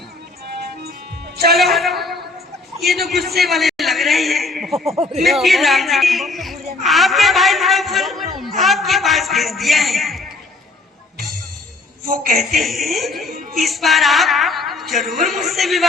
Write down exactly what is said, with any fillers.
चलो ये तो गुस्से वाले लग रहे हैं। मैं फिर आपके भाई आपके पास भेज दिया है। वो कहते हैं इस बार आप जरूर मुझसे विवाह